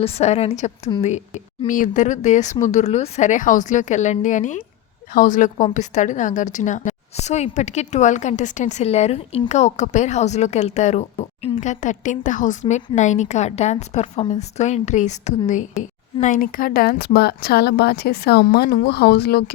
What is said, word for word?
Sir అని చెప్తుంది. మీ ఇద్దరు దేశముదురులు, సరే హౌస్లోకి వెళ్ళండి అని హౌస్లోకి పంపిస్తాడు నాగార్జున. సో ఇప్పటికీ ట్వెల్వ్ కంటెస్టెంట్స్ వెళ్ళారు, ఇంకా ఒక్క పేరు హౌస్లోకి వెళ్తారు. ఇంకా thirteenth housemate Nainika dance పర్ఫార్మెన్స్తో entry ఇస్తుంది. నైనిక డ్యాన్స్ బా చాలా బాగా చేసావమ్మా, నువ్వు హౌస్లోకి